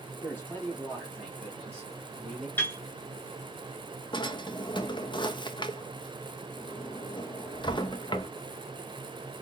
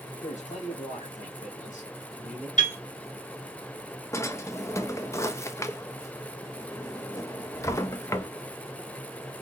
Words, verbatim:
There's plenty of water, thank goodness. Need it.